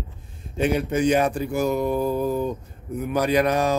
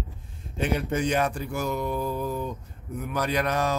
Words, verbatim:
en el pediátrico Mariana